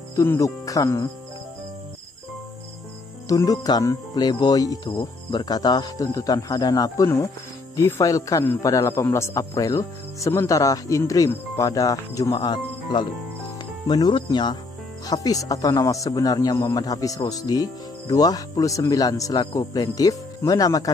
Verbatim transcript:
tundukkan Tundukkan Playboy itu, berkata tuntutan hadana penuh, difailkan pada delapan belas April, sementara indrim pada Jumat lalu. Menurutnya, Hafiz atau nama sebenarnya Muhammad Hafiz Rosdi, dua puluh sembilan selaku plaintiff, menamakan